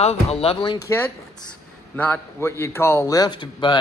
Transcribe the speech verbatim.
A leveling kit. It's not what you'd call a lift, but